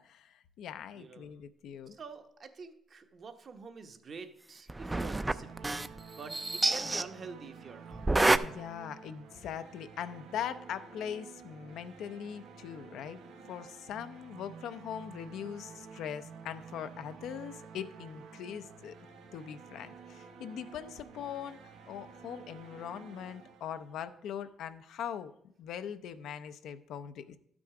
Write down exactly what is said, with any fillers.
Yeah, I you agree know. with you. So I think work from home is great if you are disciplined, but it can be unhealthy if you're not. Yeah, exactly. And that applies mentally too, right? For some, work from home reduce stress, and for others, it increased it, to be frank. It depends upon uh, home environment or workload and how well they manage their boundaries.